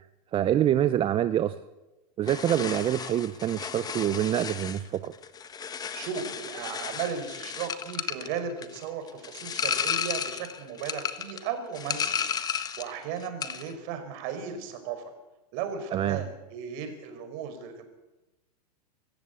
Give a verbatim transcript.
فإيه اللي بيميز الأعمال دي أصلا؟ وإزاي فرق بين الإعجاب الحقيقي بالفن الشرقي وبين نقد الرموز فقط؟ شوف، أعمال الاستشراق دي في الغالب بتصور تفاصيل شرقية بشكل مبالغ فيه أو رومانسي، وأحيانا من غير فهم حقيقي للثقافة. لو الفنان تمام. بينقل رموز للإبداع